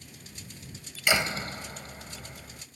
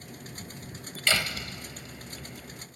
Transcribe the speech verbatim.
(no speech)